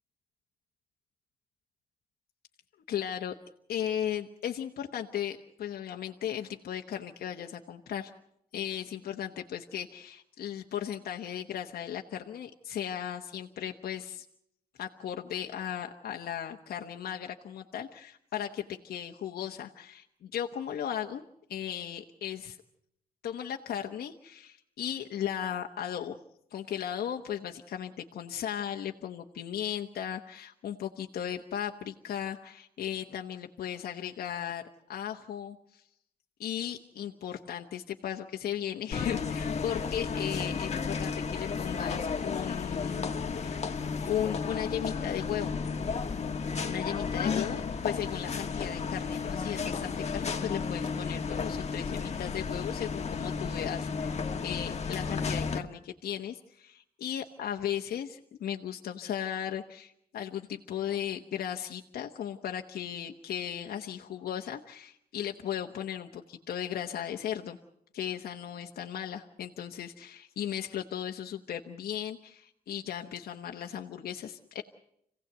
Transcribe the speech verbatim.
Claro, eh, es importante, pues obviamente, el tipo de carne que vayas a comprar. Eh, es importante, pues, que el porcentaje de grasa de la carne sea siempre, pues, acorde a, a la carne magra como tal, para que te quede jugosa. Yo, como lo hago, eh, es tomo la carne y la adobo. ¿Con qué la adobo? Pues básicamente con sal, le pongo pimienta, un poquito de páprica, eh, también le puedes agregar ajo y importante este paso que se viene, porque eh, es importante que le pongas un- un- una yemita de huevo. Una yemita de huevo, pues según la cantidad de carne, ¿no? Si es bastante carne, pues le puedes poner dos o tres yemitas de huevo según como tú veas eh, la cantidad de carne que tienes. Y a veces me gusta usar algún tipo de grasita como para que quede así jugosa y le puedo poner un poquito de grasa de cerdo, que esa no es tan mala. Entonces, y mezclo todo eso súper bien y ya empiezo a armar las hamburguesas.